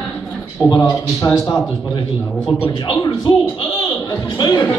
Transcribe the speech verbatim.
og bara, þú sagði status bara virkilega og fólk bara, já, þú, aaa, þetta er meira